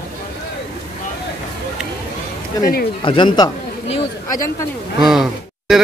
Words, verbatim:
Ajanta news, Ajanta news हाँ।